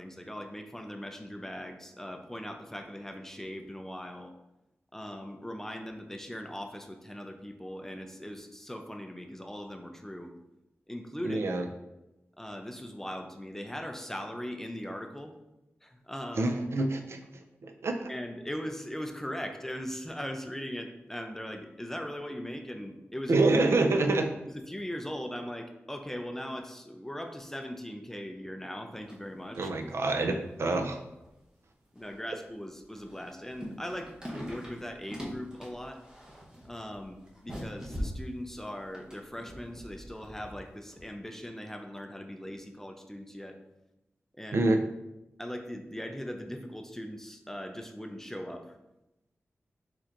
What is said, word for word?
things like, oh, like make fun of their messenger bags, uh, point out the fact that they haven't shaved in a while, um, remind them that they share an office with ten other people, and it's, it was so funny to me because all of them were true, including, yeah. uh, this was wild to me, they had our salary in the article, um, and it was it was correct. It was I was reading it, and they're like, "Is that really what you make?" And it was it was a few years old. I'm like, okay, well now it's we're up to seventeen K a year now. Thank you very much. Oh my god. Ugh. No, grad school was was a blast, and I like working with that age group a lot um, because the students are they're freshmen, so they still have like this ambition. They haven't learned how to be lazy college students yet, and. Mm-hmm. I like the, the idea that the difficult students uh, just wouldn't show up.